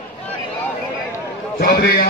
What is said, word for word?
Chaudhary